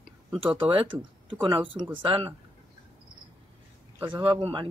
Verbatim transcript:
mtoto wetu tuko na usungu sana, kwa sababu